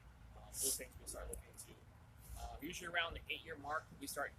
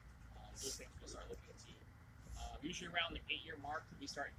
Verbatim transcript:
Uh, those things we start looking into. Uh, usually around the eight-year mark, we start